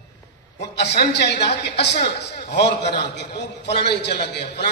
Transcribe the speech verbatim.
हुण असां चाहिदा कि असां गौर करा कि वो फलाना ही चला गया, फलाना